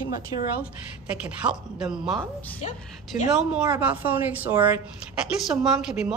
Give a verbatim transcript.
materials that can help the moms yep. to yep. know more about phonics, or at least a mom can be more